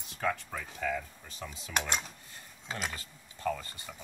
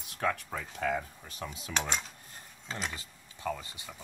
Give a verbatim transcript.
Scotch-Brite pad or some similar. I'm going to just polish this up a